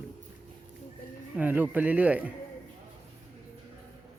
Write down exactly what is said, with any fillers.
ลูบไปเรื่อยๆ